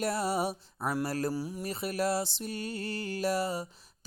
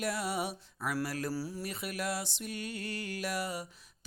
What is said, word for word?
അമലും ഇഖ്ലാസില്ല